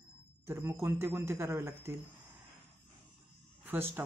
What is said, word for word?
तर मग कोणते कोणते करावे लागतील? फर्स्ट